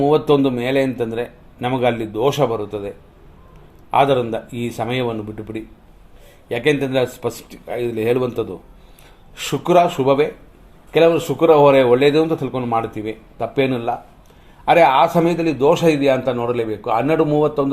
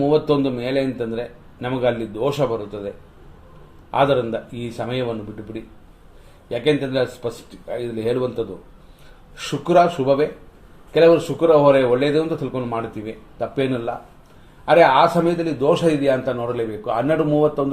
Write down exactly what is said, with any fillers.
ಮೂವತ್ತೊಂದು ಮೇಲೆ ಅಂತಂದರೆ ನಮಗೆ ಅಲ್ಲಿ ದೋಷ ಬರುತ್ತದೆ. ಆದ್ದರಿಂದ ಈ ಸಮಯವನ್ನು ಬಿಟ್ಟುಬಿಡಿ. ಯಾಕೆಂತಂದರೆ ಸ್ಪಷ್ಟ ಇದರಲ್ಲಿ ಹೇಳುವಂಥದ್ದು ಶುಕ್ರ ಶುಭವೇ. ಕೆಲವರು ಶುಕ್ರ ಹೊರೆ ಒಳ್ಳೆಯದು ಅಂತ ತಿಳ್ಕೊಂಡು ಮಾಡ್ತೀವಿ, ತಪ್ಪೇನಿಲ್ಲ. ಅರೆ ಆ ಸಮಯದಲ್ಲಿ ದೋಷ ಇದೆಯಾ ಅಂತ ನೋಡಲೇಬೇಕು. ಹನ್ನೆರಡು ಮೂವತ್ತೊಂದು